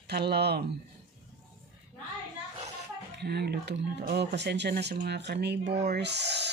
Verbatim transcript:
talong. Ah, luto na to. Oh, pasensya na sa mga ka-neighbors.